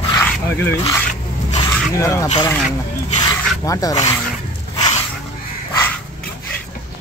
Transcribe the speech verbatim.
போகிறாங்க அண்ணா மாட்ட வராங்க அண்ணா